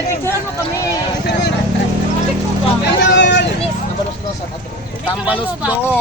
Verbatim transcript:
Picturean mo kami. Tambalos na sa Tambalos doon.